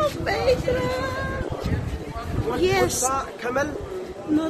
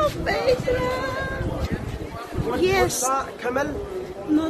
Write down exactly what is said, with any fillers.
Petra! Yes. Camel? No.